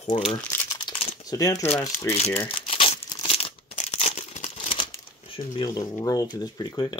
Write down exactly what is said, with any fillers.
horror. So down to our last three here. Shouldn't be able to roll through this pretty quick.